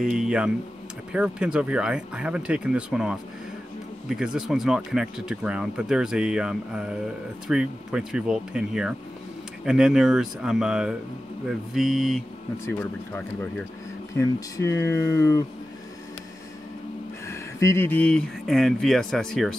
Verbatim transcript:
a, um, a pair of pins over here. I, I haven't taken this one off because this one's not connected to ground, but there's a, um, a three point three volt pin here. And then there's um, a, a V, let's see, what are we talking about here? Pin two, V D D and V S S here.